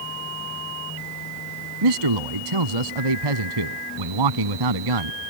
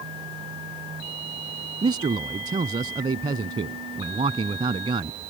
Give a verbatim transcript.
Mister Lloyd tells us of a peasant who, when walking without a gun,